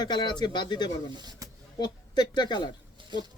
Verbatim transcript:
colour আজকে বাদ দিতে পারবেন না, প্রত্যেকটা কালার